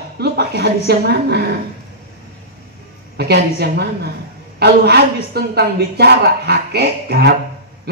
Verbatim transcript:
Lu pakai hadis yang mana? Pakai hadis yang mana? Kalau hadis tentang bicara hakikat,